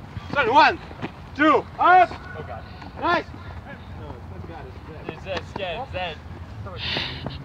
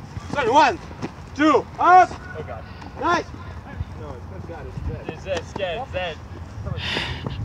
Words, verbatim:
Sorry, one, two, up. Okay. Nice. No, it's got it. It's dead. It's dead.